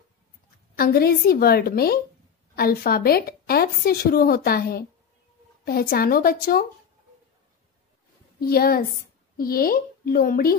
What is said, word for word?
अंग्रेजी वर्ड में alphabet F से शुरू होता है। पहचानो बच्चों। यस, ये लोमड़ी